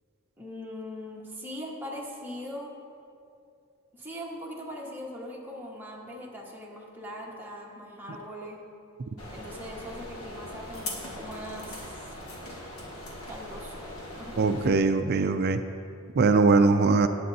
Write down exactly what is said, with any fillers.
Mm, sí, es parecido. Sí, es un poquito parecido, solo que hay como más vegetación, hay más plantas, más árboles. Entonces eso hace que el clima sea como un poco más caluroso. Ok, ok, ok. Bueno, bueno, Juan.